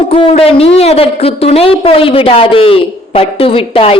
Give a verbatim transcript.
கூட நீ அதற்கு துணை போய்விடாதே, பட்டுவிட்டாய்.